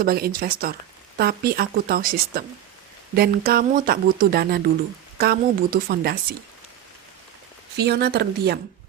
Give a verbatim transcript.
sebagai investor, tapi aku tahu sistem. Dan kamu tak butuh dana dulu, kamu butuh fondasi. Fiona terdiam.